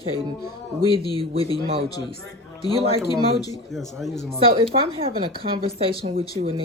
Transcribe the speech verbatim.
with you with emojis. Do you like, like emojis? emojis? Yes, I use emojis. So if I'm having a conversation with you and